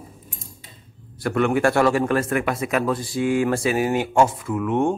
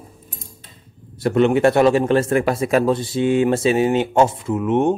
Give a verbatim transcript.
Sebelum kita colokin ke listrik, pastikan posisi mesin ini off dulu.